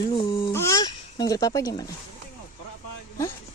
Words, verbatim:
Lu manggil papa gimana? Hah?